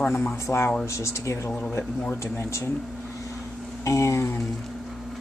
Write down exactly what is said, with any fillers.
One of my flowers just to give it a little bit more dimension. And